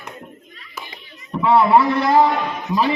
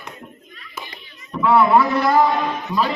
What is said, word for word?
வாங்கயா மணி